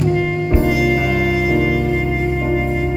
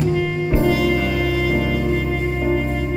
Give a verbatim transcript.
(no speech)